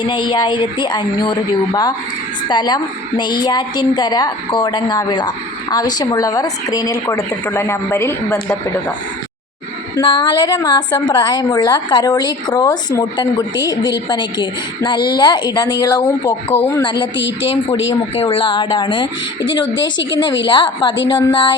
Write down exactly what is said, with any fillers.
പതിനയ്യായിരത്തി അഞ്ഞൂറ് രൂപ. സ്ഥലം നെയ്യാറ്റിൻകര കോടങ്ങാവിള. ആവശ്യമുള്ളവർ സ്ക്രീനിൽ കൊടുത്തിട്ടുള്ള നമ്പറിൽ ബന്ധപ്പെടുക. നാലര മാസം പ്രായമുള്ള കരോളി ക്രോസ് മുട്ടൻകുട്ടി വിൽപ്പനയ്ക്ക്. നല്ല ഇടനീളവും പൊക്കവും നല്ല തീറ്റയും പൊടിയുമൊക്കെ ഉള്ള ആടാണ്. ഇതിനുദ്ദേശിക്കുന്ന വില പതിനൊന്നായിരം